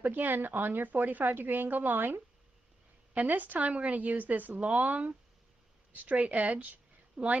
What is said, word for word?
again on your forty-five degree angle line, and this time we're going to use this long straight edge, line